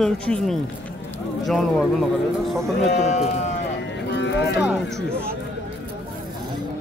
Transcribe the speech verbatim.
uch yuz ming jonivor bunaqa sotilmay turibdi. olti ming uch yuz